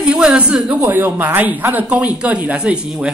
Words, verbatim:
题问的是，如果有蚂蚁，它的公蚁个体来自于行为